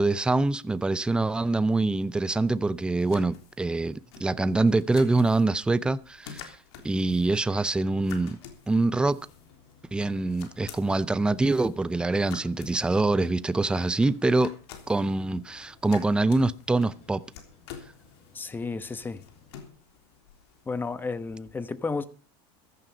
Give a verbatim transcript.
de Sounds me pareció una banda muy interesante porque, bueno, eh, la cantante creo que es una banda sueca y ellos hacen un, un rock bien, es como alternativo porque le agregan sintetizadores, viste, cosas así, pero con, como con algunos tonos pop. Sí, sí, sí. Bueno, el, el tipo de música...